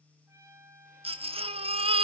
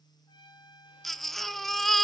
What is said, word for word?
(no speech)